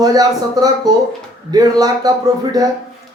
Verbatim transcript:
दो हज़ार सत्रह को डेढ़ लाख का प्रॉफिट है।